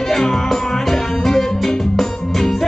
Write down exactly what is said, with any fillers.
(no speech)